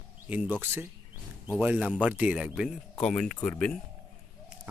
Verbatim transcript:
ইনবক্সে mobile number দিয়ে রাখবেন, কমেন্ট করবেন।